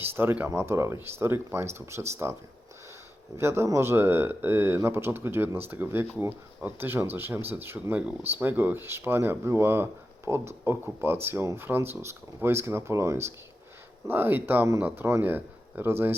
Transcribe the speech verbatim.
historyk amator, ale historyk Państwu przedstawię. Wiadomo, że na początku dziewiętnastego wieku, od tysiąc osiemset siódmego do ósmego, Hiszpania była pod okupacją francuską, wojsk napoleońskich. No i tam na tronie rodzeństwa